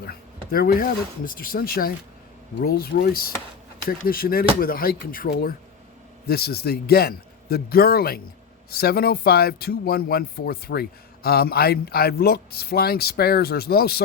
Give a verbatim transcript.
There we have it, Mister Sunshine. Rolls-Royce Technician Eddie with a height controller. This is the, again, the Girling seven oh five, two one one four three. Um, I, I've looked, flying spares, there's no